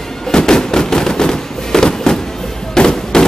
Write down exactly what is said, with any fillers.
(no speech)